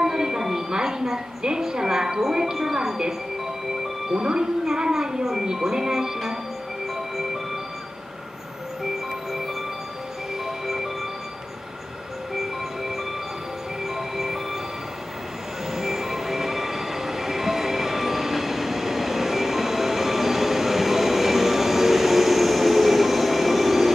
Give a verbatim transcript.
乗り場に参ります。電車は当駅止まりです。お乗りにならないようにお願いします。